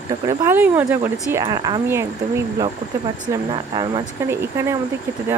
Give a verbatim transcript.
করে ভালোই মজা করেছি। আর আমি একদমই ব্লগ করতে পারছিলাম না, তার মাঝখানে এখানে আমাদের খেতে দেওয়া